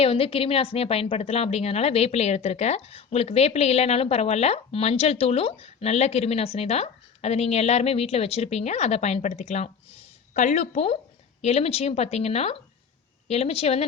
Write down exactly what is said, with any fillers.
வந்து கிருமி நாசினியை பயன்படுத்தலாம் அப்படிங்கிறதுனால வேப்பிலை எடுத்திருக்கேன். உங்களுக்கு வேப்பிலை இல்லைனாலும் பரவாயில்ல, மஞ்சள் தூளும் நல்ல கிருமி நாசினி தான். அதை நீங்கள் எல்லாருமே வீட்டில் வச்சுருப்பீங்க, அதை பயன்படுத்திக்கலாம். கல்லுப்பும் எலுமிச்சையும் பார்த்தீங்கன்னா, எலுமிச்சை வந்து